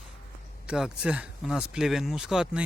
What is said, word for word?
Так, це у нас плевень мускатний.